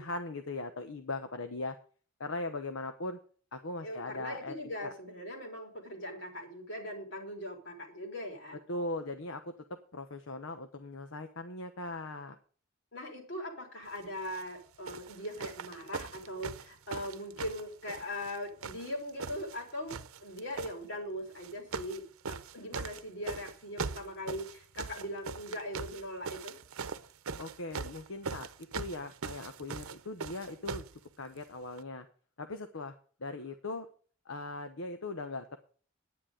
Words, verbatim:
Han gitu ya atau iba kepada dia, karena ya bagaimanapun aku Ya, masih karena ada itu juga etika. sebenarnya memang pekerjaan Kakak juga dan tanggung jawab Kakak juga ya. Betul, jadinya aku tetap profesional untuk menyelesaikannya, Kak. Nah itu apakah ada, eee, dia kayak marah atau, eee, mungkin kayak, eee, diem gitu atau dia ya udah luwes aja sih? Gimana sih dia reaksinya pertama kali Kakak bilang enggak itu, menolak itu? Oke, mungkin saat itu ya, yang aku ingat itu dia itu cukup kaget awalnya. Tapi setelah dari itu, eee, dia itu udah nggak ter